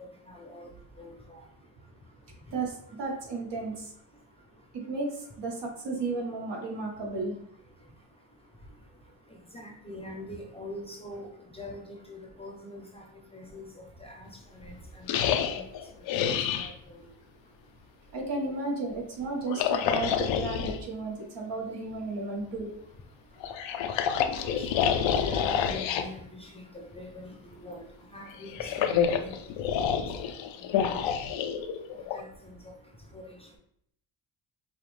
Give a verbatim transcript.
Thus, that's intense. It makes the success even more remarkable. Exactly, and they also delved into the personal sacrifices of the astronauts and the family expectations about them. I can imagine it's not just about the grand achievements, it's about the human element too. Absolutely, and it made me appreciate the bravery involved. Have you explored any expeditions that really taught you a sense of exploration?